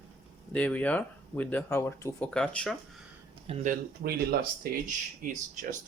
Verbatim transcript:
There we are with the, our two focaccia, and the really last stage is just